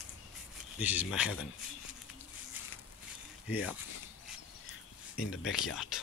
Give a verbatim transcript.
This is my heaven. Here in the backyard.